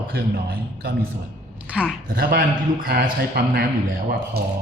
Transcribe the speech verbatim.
เครื่องน้อยก็มีส่วนแต่ถ้าบ้านที่ลูกค้าใช้ปั๊มน้ำอยู่แล้วอ่ะพอ